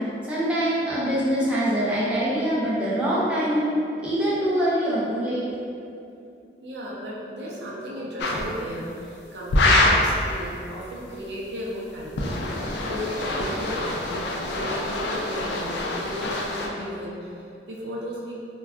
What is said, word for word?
Sometimes a business has the right idea but the wrong timing, either too early or too late. Yeah, but there's something interesting here. Companies that scale often create their own timeline. They plan years ahead, they know what their clients will need before those big